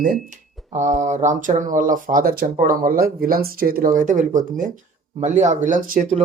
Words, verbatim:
రామ్ చరణ్ వాళ్ళ ఫాదర్ చనిపోవడం వల్ల విలన్స్ చేతిలోకి అయితే వెళ్ళిపోతుంది. మళ్ళీ ఆ విలన్స్ చేతిలో